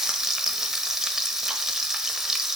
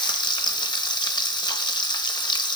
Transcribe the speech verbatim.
(no speech)